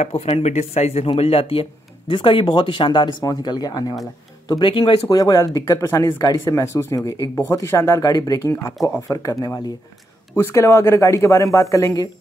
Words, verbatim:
आपको फ्रंट में disc size देखने को मिल जाती है, जिसका ये बहुत ही शानदार रिस्पॉन्स निकल के आने वाला है। तो ब्रेकिंग वाइज कोई आपको ज़्यादा दिक्कत परेशानी इस गाड़ी से महसूस नहीं होगी। एक बहुत ही शानदार गाड़ी ब्रेकिंग आपको ऑफर करने वाली है। उसके अलावा अगर गाड़ी के बारे में बात कर लेंगे